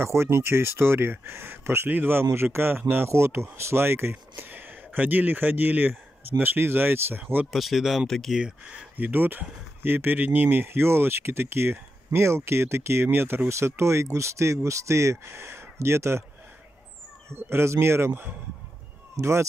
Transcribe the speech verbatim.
Охотничья история. Пошли два мужика на охоту с лайкой. Ходили-ходили, нашли зайца. Вот по следам такие идут. И перед ними елочки такие, мелкие такие, метр высотой, густые-густые. Где-то размером двадцать